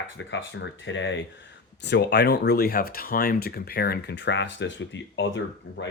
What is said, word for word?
to the customer today. So I don't really have time to compare and contrast this with the other right